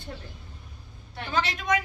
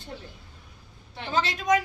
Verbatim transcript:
তোমাকে একটু পরে